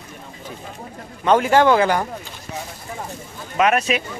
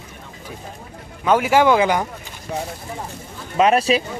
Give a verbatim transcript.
माऊली काय भाव गेला? बाराशे